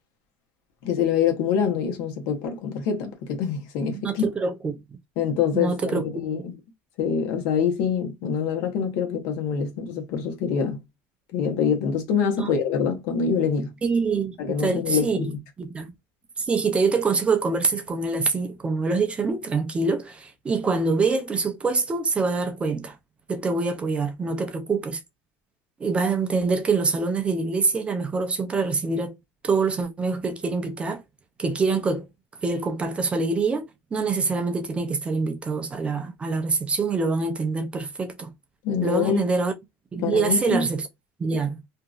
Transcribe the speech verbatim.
que se le va a ir acumulando y eso no se puede pagar con tarjeta porque también es en No te efectivo. preocupes, no Entonces, te preocupes. ahí, sí, o sea, ahí sí, bueno, la verdad que no quiero que pase molesto, entonces por eso quería, quería pedirte. Entonces tú me vas a No, apoyar, ¿verdad? Cuando yo le diga, sí, para que no se hijita, moleste. sí, hijita. Sí, hijita, yo te aconsejo que converses con él así, como me lo has dicho a mí, tranquilo. Y cuando vea el presupuesto, se va a dar cuenta. Yo te voy a apoyar, no te preocupes. Y vas a entender que en los salones de la iglesia es la mejor opción para recibir a todos los amigos que quiere invitar, que quieran co- que él comparta su alegría. No necesariamente tienen que estar invitados a la, a la recepción y lo van a entender perfecto. Bueno, Lo van a igual entender ahora para y hace la mí. recepción. Ya.